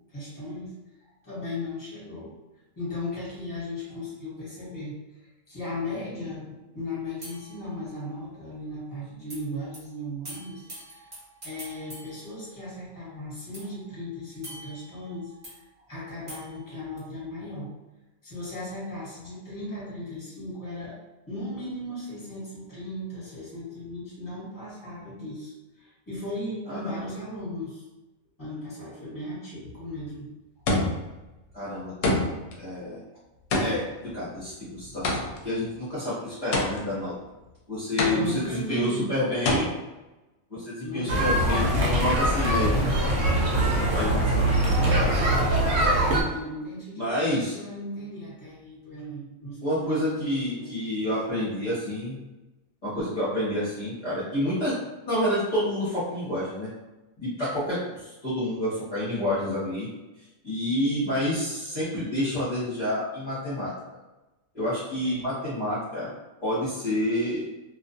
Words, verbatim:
questões, também não chegou. Então, o que é que a gente conseguiu perceber? Que a média, na média em si não, mas a nota ali na parte de linguagens e humanas, é, pessoas que acertavam acima de trinta e cinco questões, acabavam que a nota é maior. Se você acertasse de trinta a trinta e cinco, era no mínimo seiscentos e trinta, seiscentos e vinte, não passava disso. E foi com Caramba. vários alunos. Ano passado foi bem atípico mesmo. Caramba, é, é complicado esse tipo de situação, porque a gente nunca sabe o que esperar, né, da nota. Você, você desempenhou super bem, você desempenhou super bem, uma nota assim mesmo. Mas, uma coisa que, que eu aprendi assim, uma coisa que eu aprendi assim, cara, que muita, na verdade todo mundo foca em linguagem, né? E para qualquer curso, todo mundo vai focar em linguagens ali. E, mas sempre deixam a desejar em matemática. Eu acho que matemática pode ser